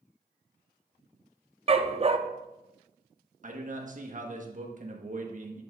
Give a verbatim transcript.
I do not see how this book can avoid being